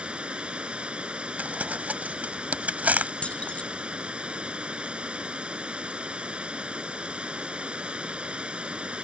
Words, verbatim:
(no speech)